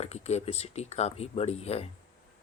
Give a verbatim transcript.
की कैपेसिटी काफ़ी बड़ी है।